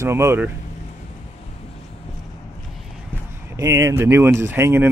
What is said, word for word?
motor, and the new one's just hanging in